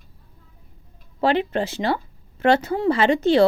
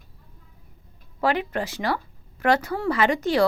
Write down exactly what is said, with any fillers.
পরের প্রশ্ন, প্রথম ভারতীয়